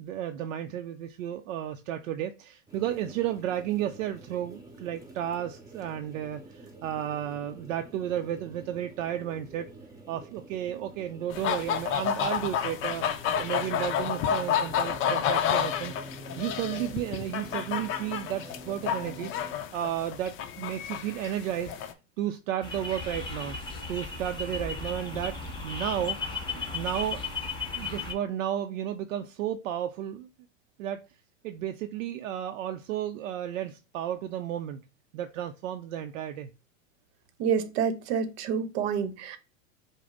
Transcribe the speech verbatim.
uh, the mindset with which you uh, start your day, because instead of dragging yourself through like tasks and uh, uh, that too with a, with, a- with a very tired mindset of okay okay no, don't worry, I'm, I'm, I'll do it later, or maybe indulging in some some kind of procrastination, you suddenly feel, uh, you suddenly feel that spurt of energy uh, that makes you feel energized to start the work right now, to start the day right now. And that now now this word now you know becomes so powerful that it basically uh, also uh, lends power to the moment that transforms the entire day. Yes, that's a true point.